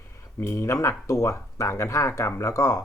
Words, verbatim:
มีน้ำหนักตัวต่างกันห้ากรัมแล้วก็